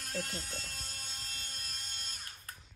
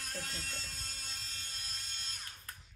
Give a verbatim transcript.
ഇട്ടിട്ട്